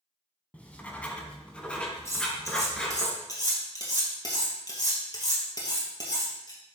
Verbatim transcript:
(no speech)